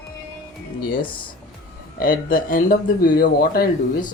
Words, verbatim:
Yes, at the end of the video what I'll do is